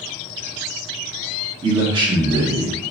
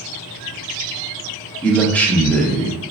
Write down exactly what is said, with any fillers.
Election Day.